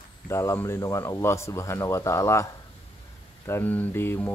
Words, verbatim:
dalam lindungan Allah Subhanahu wa taala dan dimudahkan